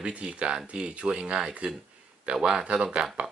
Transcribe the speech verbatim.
วิธีการที่ช่วยให้ง่ายขึ้นแต่ว่าถ้าต้องการปรับ